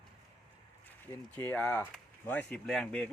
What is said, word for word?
เอ็น เค อาร์ ร้อยสิบแรงเบรก